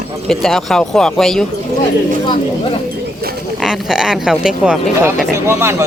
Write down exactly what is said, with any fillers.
เป็นแต่เอาเข่าขอกไว้อยู่อ่านเขาอ่านเข่าเตะขอกนี่ขอกกันได้